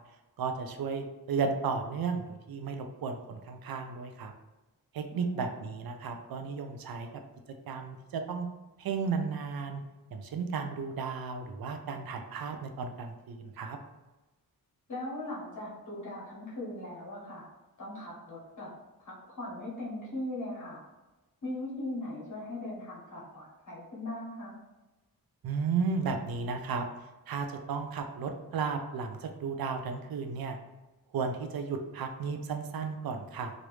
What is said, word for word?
ก็จะช่วยเตือนต่อเนื่องโดยที่ไม่รบกวนคนข้างๆด้วยครับเทคนิคแบบนี้นะครับก็นิยมใช้กับกิจกรรมที่จะต้องเพ่งนานๆอย่างเช่นการดูดาวหรือว่าการถ่ายภาพในตอนกลางคืนครับ แล้วหลังจากดูดาวทั้งคืนแล้วอะค่ะต้องขับรถกลับพักผ่อนไม่เต็มที่เลยค่ะมีวิธีไหนช่วยให้เดินทางกลับปลอดภัยขึ้นบ้างคะอืมแบบนี้นะครับถ้าจะต้องขับรถกลับหลังจากดูดาวทั้งคืนเนี่ยควรที่จะหยุดพักงีบสั้นๆก่อนค่ะ